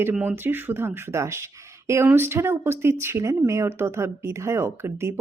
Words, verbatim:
এর মন্ত্রী সুধাংশু দাস। এই অনুষ্ঠানে উপস্থিত ছিলেন মেয়র তথা বিধায়ক দীপক